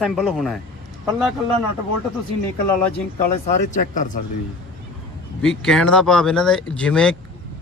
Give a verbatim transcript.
Assemble ਹੋਣਾ ਹੈ। ਕੱਲਾ ਕੱਲਾ ਨਟ ਬੋਲਟ ਤੁਸੀਂ ਨਿਕਲ ਵਾਲਾ ਜਿੰਕ ਵਾਲੇ ਸਾਰੇ ਚੈੱਕ ਕਰ ਸਕਦੇ ਹੋ ਜੀ। ਵੀ ਕਹਿਣ ਦਾ ਭਾਵ ਇਹਨਾਂ ਦੇ ਜਿਵੇਂ